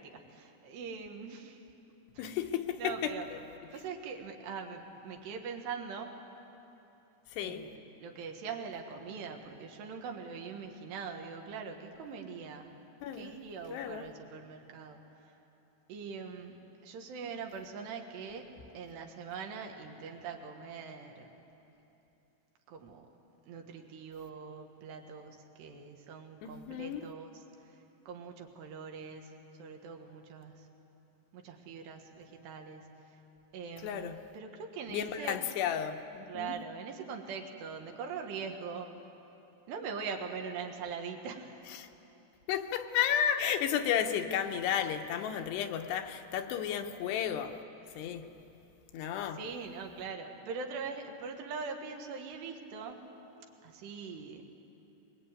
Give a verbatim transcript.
mentira. Y... No, pero lo que pasa es que me, ah, me quedé pensando... Sí. Lo que decías de la comida, porque yo nunca me lo había imaginado. Digo, claro, ¿qué comería? ¿Qué iría a buscar claro. al supermercado? Y um, yo soy una persona que en la semana intenta comer como nutritivo, platos que son completos, uh-huh. con muchos colores, sobre todo con muchas, muchas fibras vegetales. Eh, claro. Pero creo que en Bien ese, balanceado. Claro, en ese contexto donde corro riesgo, no me voy a comer una ensaladita. Eso te iba a decir, Cami, dale, estamos en riesgo, está, está tu vida en juego. Sí, no. Sí, no, claro. Pero otra vez, por otro lado lo pienso y he visto, así,